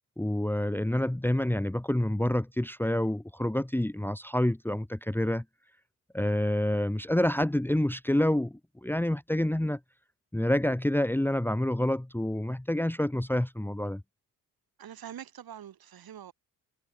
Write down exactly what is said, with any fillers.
ولإن أنا دايمًا يعني باكل من برّه كتير شوية، وخروجاتي مع أصحابي بتبقى متكررة. آآ مش قادر أحدد إيه المشكلة، و ويعني محتاج إن إحنا نراجع كده إيه اللي أنا باعمله غلط، ومحتاج يعني شوية نصايح في الموضوع ده. أنا فاهماك طبعًا ومتفهمة